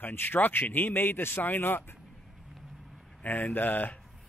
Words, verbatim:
Construction. He made the sign up. And uh,